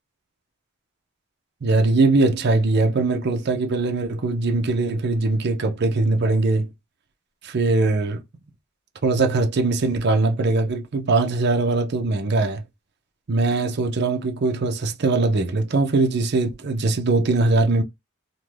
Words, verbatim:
यार ये भी अच्छा आइडिया है, पर मेरे को लगता है कि पहले मेरे को जिम के लिए फिर जिम के कपड़े खरीदने पड़ेंगे। फिर थोड़ा सा खर्चे में से निकालना पड़ेगा, क्योंकि पाँच हजार वाला तो महंगा है। मैं सोच रहा हूँ कि कोई थोड़ा सस्ते वाला देख लेता हूँ फिर, जिसे जैसे दो तीन हजार में।